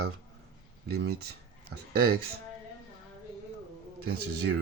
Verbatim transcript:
have limit as x tends to zero.